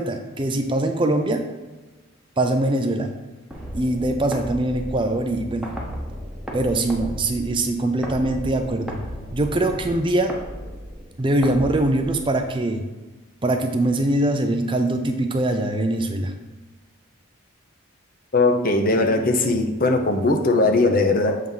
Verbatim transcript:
que si pasa en Colombia, pasa en Venezuela y debe pasar también en Ecuador y bueno, pero sí, no, sí, estoy completamente de acuerdo. Yo creo que un día deberíamos reunirnos para que, para que tú me enseñes a hacer el caldo típico de allá de Venezuela. Ok, de verdad que sí. Bueno, con gusto lo haría, de verdad.